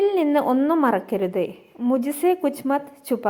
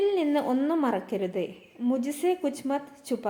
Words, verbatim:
നിന്ന് ഒന്നും മറക്കരുത്. മുജ്സെ കുച്ച് മത് ഛുപാ.